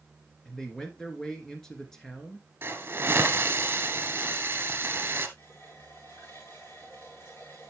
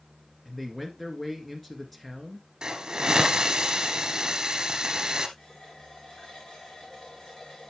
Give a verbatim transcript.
and they went their way into the town.